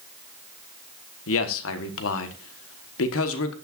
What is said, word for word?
Yes, I replied, because we're